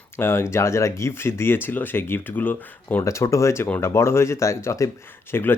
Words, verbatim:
যারা যারা গিফট দিয়েছিল সেই গিফটগুলো কোনোটা ছোটো হয়েছে কোনোটা বড়ো হয়েছে, তাই অতএব সেগুলো